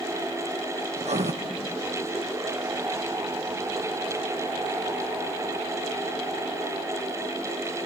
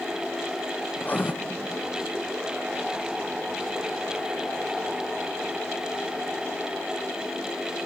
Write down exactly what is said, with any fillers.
(no speech)